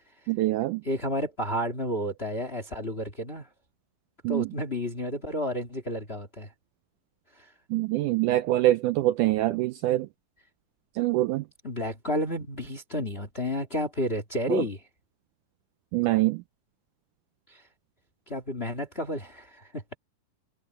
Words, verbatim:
अरे यार। एक हमारे पहाड़ में वो होता है यार, ऐसा आलू करके ना, तो हम्म, उसमें बीज नहीं होते पर वो ऑरेंज कलर का होता है। नहीं ब्लैक वाले इसमें तो होते हैं यार बीज शायद, अंगूर में। ब्लैक वाले में बीज तो नहीं होते हैं यार, क्या फिर चेरी? और नहीं। क्या फिर मेहनत का फल?